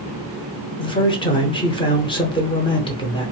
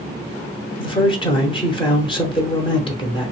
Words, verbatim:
The first time she found something romantic in that